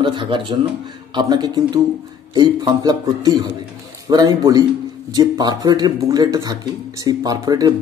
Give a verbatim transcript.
থাকার জন্য আপনাকে কিন্তু এই ফর্ম ফিল আপ করতেই হবে। এবার আমি বলি যে পারফোরেটেড বুকলেটটা থাকে সেই পারফোরেটেড